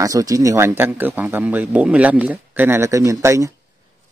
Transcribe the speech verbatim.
Số chín thì hoành tăng cỡ khoảng tầm mười bốn mười lăm gì đấy. Cây này là cây miền Tây nhé.